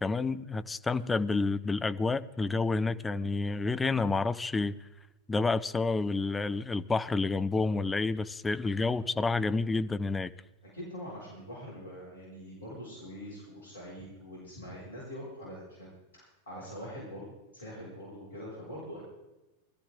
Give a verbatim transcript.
كمان هتستمتع بال... بالأجواء. الجو هناك يعني غير هنا، معرفش ده بقى بسبب ال- ال- البحر اللي جنبهم ولا ايه، بس الجو بصراحة جميل جدا هناك. اكيد طبعا، عشان البحر ال- يعني برضو السويس وبورسعيد والاسماعيليه، الناس دي برضو على عشان على السواحل برضو، ساحل برضو وكده، فبرضو